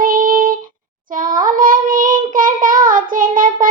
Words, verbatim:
చాల వెంకటాచలపతి